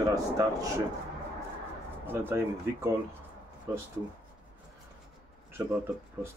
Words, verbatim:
Teraz starczy, ale dajemy wikol, po prostu trzeba to po prostu